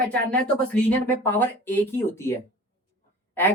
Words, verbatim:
पहचानना है तो बस लीनियर में पावर एक ही होती है।